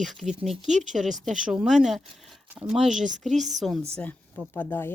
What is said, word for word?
квітників через те, що в мене майже скрізь сонце попадає.